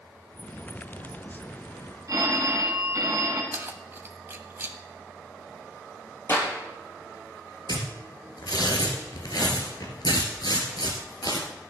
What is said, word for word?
(no speech)